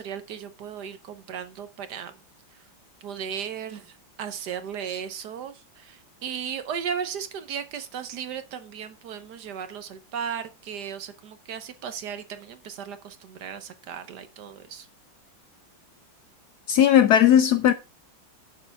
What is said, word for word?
material que yo puedo ir comprando para poder hacerle eso. Y oye, a ver si es que un día que estás libre también podemos llevarlos al parque, o sea, como que así pasear y también empezarla a acostumbrar a sacarla y todo eso. Sí, me parece súper